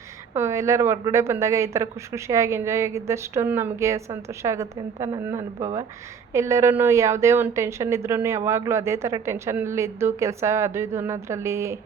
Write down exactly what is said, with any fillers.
ಎಲ್ಲರೂ ಹೊರಗಡೆ ಬಂದಾಗ ಈ ಥರ ಖುಷಿ ಖುಷಿಯಾಗಿ ಎಂಜಾಯ್ ಆಗಿದ್ದಷ್ಟು ನಮಗೆ ಸಂತೋಷ ಆಗುತ್ತೆ ಅಂತ ನನ್ನ ಅನುಭವ. ಎಲ್ಲರೂ ಯಾವುದೇ ಒಂದು ಟೆನ್ಷನ್ ಇದ್ರೂ ಯಾವಾಗಲೂ ಅದೇ ಥರ ಟೆನ್ಷನಲ್ಲಿದ್ದು ಕೆಲಸ ಅದು ಇದು ಅನ್ನೋದರಲ್ಲಿ